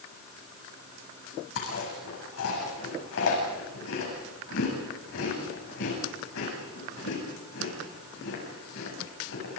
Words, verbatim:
(no speech)